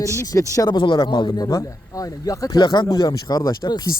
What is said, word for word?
Vermişsin. Geçiş arabası olarak mı aldın baba? Öyle. Aynen. Yakıt plakan güzelmiş kardeş da. Pist